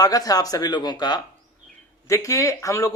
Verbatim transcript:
स्वागत है आप सभी लोगों का। देखिए हम लोग